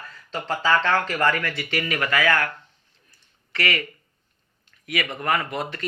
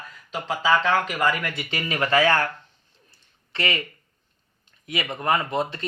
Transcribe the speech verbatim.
तो पताकाओं के बारे में जितेंद्र ने बताया कि ये भगवान बुद्ध की